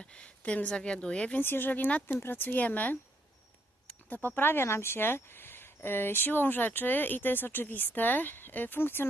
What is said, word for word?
tym zawiaduje. Więc jeżeli nad tym pracujemy, to poprawia nam się siłą rzeczy, i to jest oczywiste, funkcjonowanie